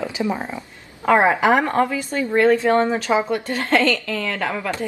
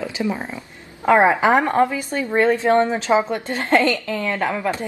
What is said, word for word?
tomorrow. Alright, I'm obviously really feeling the chocolate today, and I'm about to